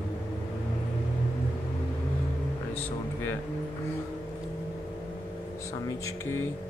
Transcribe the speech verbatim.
Tady jsou dvě samičky.